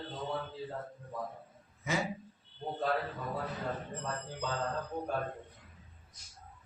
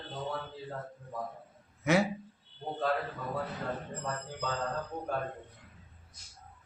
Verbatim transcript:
भगवान की जात में बात है, वो कार्य भगवान की जात में बात में बात आना वो कार्य